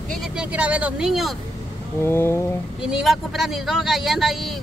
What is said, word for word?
¿Qué le tienen que ir a ver los niños? Oh. Y ni va a comprar ni droga y anda ahí